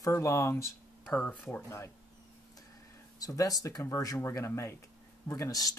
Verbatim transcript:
furlongs per fortnight. So that's the conversion we're going to make. We're going to